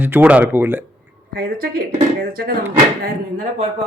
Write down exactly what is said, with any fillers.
ചൂടാറിപ്പോവില്ലേ. കൈതച്ചക്ക ഇട്ടില്ല, കൈതച്ചക്ക നമുക്ക് ഇല്ലായിരുന്നു ഇന്നലെ പോയപ്പോൾ